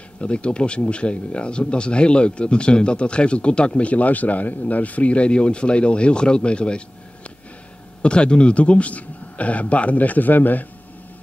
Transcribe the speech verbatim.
dat ik de oplossing moest geven. Ja, dat, is, dat is het heel leuk. Dat, dat, dat, dat, dat geeft het contact met je luisteraar. Hè? En daar is Free Radio in het verleden al heel groot mee geweest. Wat ga je doen in de toekomst? Uh, Barendrecht F M, hè.